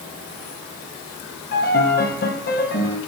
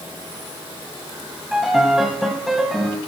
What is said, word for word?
(no speech)